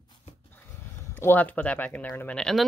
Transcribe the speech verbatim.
We'll have to put that back in there in a minute. And then